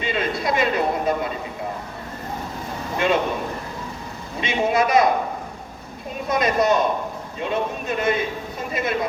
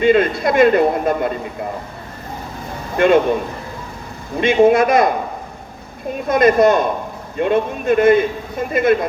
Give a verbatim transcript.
우리를 차별되고 한단 말입니까? 여러분, 우리 공화당 총선에서 여러분들의 선택을 받